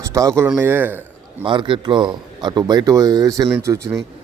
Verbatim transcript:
స్టాకులు ఉన్నాయే మార్కెట్లో, అటు బయట ఏసీల నుంచి వచ్చినాయి.